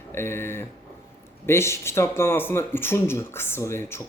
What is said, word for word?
beş kitaptan aslında üçüncü kısmı beni çok